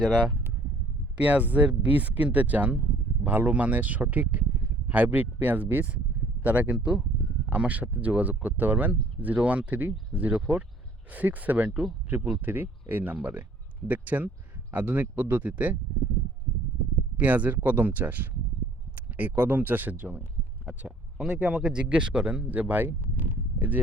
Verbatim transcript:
যারা পেঁয়াজের বীজ কিনতে চান ভালো মানের সঠিক হাইব্রিড পেঁয়াজ বীজ, তারা কিন্তু আমার সাথে যোগাযোগ করতে পারবেন zero one three zero four six seven two triple three এই নাম্বারে। দেখছেন আধুনিক পদ্ধতিতে পেঁয়াজের কদম চাষ, এই কদম চাষের জমি। আচ্ছা, অনেকে আমাকে জিজ্ঞেস করেন যে ভাই এই যে